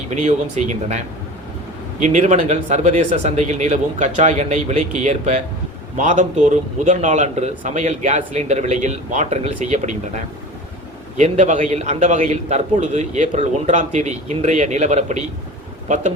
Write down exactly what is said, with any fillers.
விநியோகம் செய்கின்றன. இந்நிறுவனங்கள் சர்வதேச சந்தையில் நிலவும் கச்சா எண்ணெய் விலைக்கு ஏற்ப மாதந்தோறும் முதல் நாளன்று சமையல் கேஸ் சிலிண்டர் விலையில் மாற்றங்கள் செய்யப்படுகின்றன. எந்த வகையில் அந்த வகையில் தற்பொழுது ஏப்ரல் ஒன்றாம் தேதி இன்றைய நிலவரப்படி பத்தொன்பது